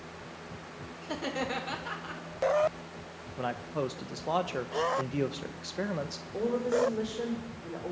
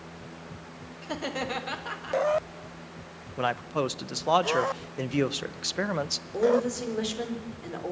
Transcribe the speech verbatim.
When I propose to dislodge her in view of certain experiments, what will this Englishman